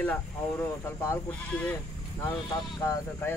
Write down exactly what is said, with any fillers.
ಇಲ್ಲ ಅವರು ಸ್ವಲ್ಪ ಹಾಲು ಕುಡಿಸ್ತೀವಿ ನಾನು ಸಾಕು ಕೈ